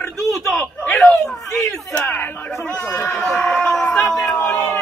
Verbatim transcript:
perduto e non Silsa! Sta per morire!